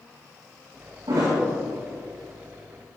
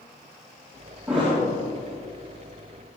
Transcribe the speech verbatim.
(no speech)